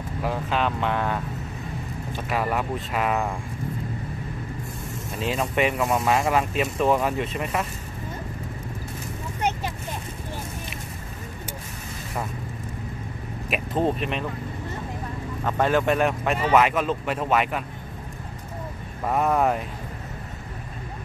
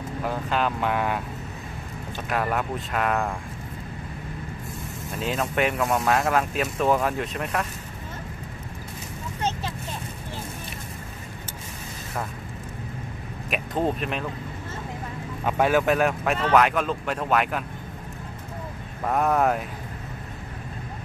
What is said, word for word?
แล้วก็ข้ามมาสักการะบูชาอันนี้น้องเปรมกับมาม่ากำลังเตรียมตัวกันอยู่ใช่ไหมคะน้องเปรมจะแกะค่ะแกะทูบใช่ไหมลูกเอาไปเร็วไปเร็วไปถวายก่อนลูกไปถวายก่อนไป